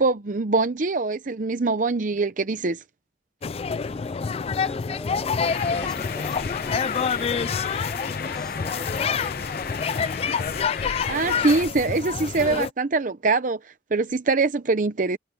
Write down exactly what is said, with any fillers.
po- ¿Bungie o es el mismo Bungie el que dices? Ah, sí, se- ese sí se ve bastante alocado, pero sí estaría súper interesante.